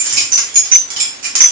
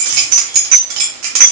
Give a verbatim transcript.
(no speech)